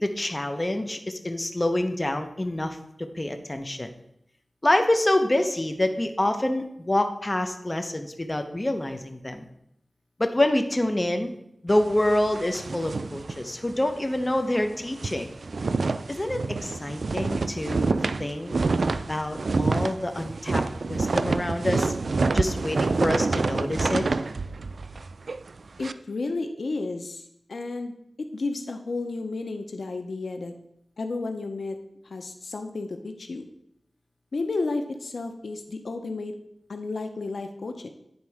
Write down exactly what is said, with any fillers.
The challenge is in slowing down enough to pay attention. Life is so busy that we often walk past lessons without realizing them. But when we tune in, the world is full of coaches who don't even know they're teaching. Isn't it exciting to think about all the untapped wisdom around us, just waiting for us to notice it? It really is. And it gives a whole new meaning to the idea that everyone you met has something to teach you. Maybe life itself is the ultimate unlikely life coaching.